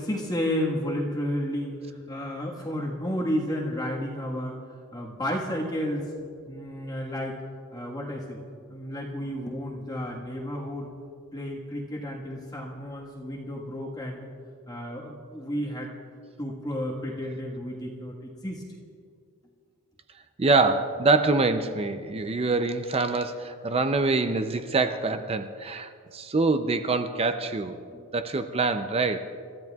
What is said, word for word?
six a m voluntarily uh, for no reason riding our uh, bicycles, mm, uh, like uh, what I say, mm, like we owned the neighborhood, playing cricket until someone's window broke and uh, we had to pro- pretend that we did not exist. Yeah, that reminds me. You, your infamous runaway in a zigzag pattern. So they can't catch you. That's your plan, right?